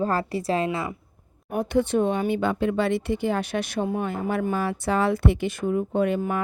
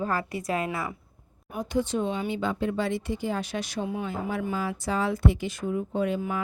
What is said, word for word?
ভাতই যায় না। অথচ আমি বাপের বাড়ি থেকে আসার সময় আমার মা চাল থেকে শুরু করে মাছ